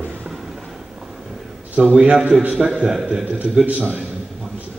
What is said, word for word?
So we have to expect that, that it's a good sign.